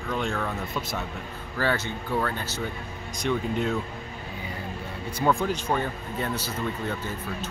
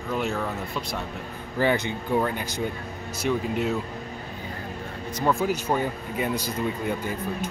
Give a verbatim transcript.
earlier on the flip side, but we're gonna actually go right next to it, see what we can do, and uh, get some more footage for you. Again, this is the weekly update for